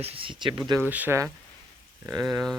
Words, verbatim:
В сусіті буде лише е,